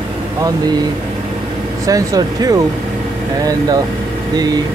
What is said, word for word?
on the sensor tube, and uh, the